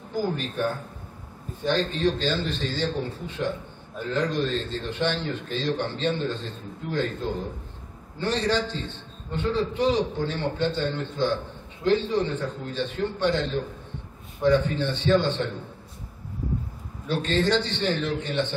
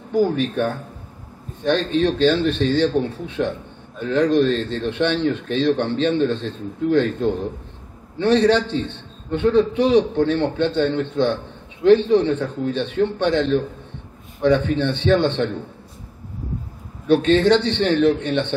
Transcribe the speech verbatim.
pública, se ha ido quedando esa idea confusa a lo largo de, de los años, que ha ido cambiando las estructuras y todo, no es gratis. Nosotros todos ponemos plata de nuestro sueldo, de nuestra jubilación para, lo, para financiar la salud. Lo que es gratis en, el, en la salud